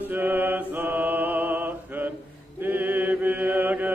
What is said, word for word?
Sachen, die wir